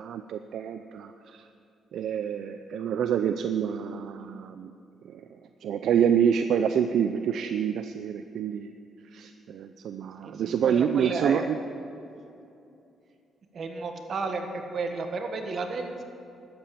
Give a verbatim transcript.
ottanta, ottanta, eh, è una cosa che insomma, eh, insomma tra gli amici poi la sentivi perché uscivi la sera e quindi eh, insomma adesso poi non quella sono... È, è immortale anche quella, però vedi la Dance